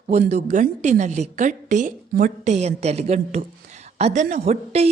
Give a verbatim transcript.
ಒಂದು ಗಂಟಿನಲ್ಲಿ ಕಟ್ಟಿ ಮೊಟ್ಟೆಯಂತೆ ಅಲ್ಲಿ ಗಂಟು, ಅದನ್ನು ಹೊಟ್ಟೆಯ